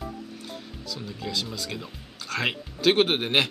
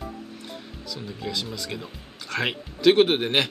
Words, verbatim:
そんな気がしますけど。はい、ということでね、